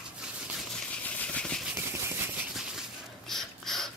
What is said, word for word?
Shh, shh.